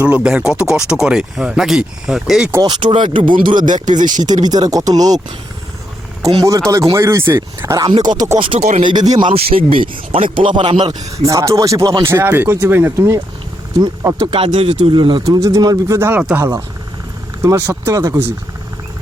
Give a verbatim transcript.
লোক দেখেন কত কষ্ট করে নাকি, এই কষ্টটা একটু বন্ধুরা দেখবে যে শীতের ভিতরে কত লোক কম্বলের তলে ঘুমাই রয়েছে, আর আপনি কত কষ্ট করেন, এইটা দিয়ে মানুষ শিখবে, অনেক পোলাপান আপনার ছাত্র বয়সী পোলাপান শিখবে। তুমি তুমি অত কাজ হয়েছে তুইলো না, তুমি যদি আমার বিপদে হালাও তো হালাও, তোমার সত্য কথা কইছি।